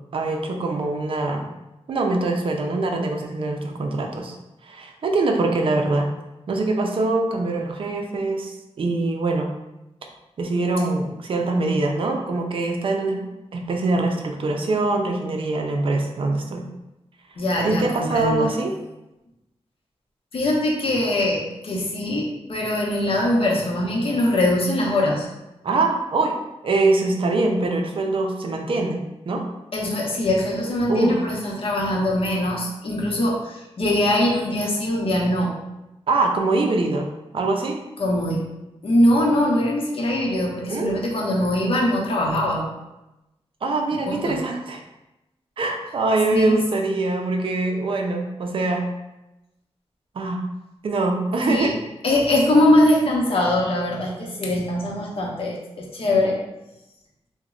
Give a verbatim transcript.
ha hecho como una, un aumento de sueldo, ¿no? Una renegociación de nuestros contratos. No entiendo por qué, la verdad. No sé qué pasó, cambiaron los jefes y bueno, decidieron ciertas medidas, ¿no? Como que está en especie de reestructuración, regenería en la empresa donde estoy. ¿A Ya, ti te ha ya pasado algo comprendo. así? Fíjate que, que sí, pero en el lado inverso, más bien que nos reducen las horas. Ah, uy, eso está bien, pero el sueldo se mantiene, ¿no? El sue- sí, el sueldo se mantiene, pero Uf, estás trabajando menos. Incluso llegué a ir un día sí, un día no. ah, como híbrido, algo así. Como de, no, no, no era ni siquiera híbrido, porque ¿Mm? simplemente cuando no iba no trabajaba. Ah, Y mira, qué punto. interesante. Ay, a mí me Sí, gustaría, porque, bueno, o sea, ah, no. sí, es, es como más descansado, la verdad es que sí, descansas bastante, es, es chévere.